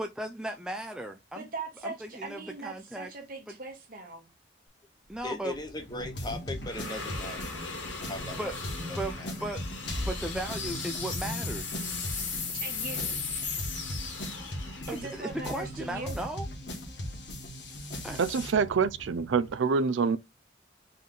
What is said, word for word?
But doesn't that matter? I'm, but that's I'm such, thinking I mean, of the that's context. Such a big but, twist now. No, it, but it is a great topic, but it doesn't matter. But but matter. but but the value is what matters. And you. Is it's the question. I don't know. That's a fair question. Harun's on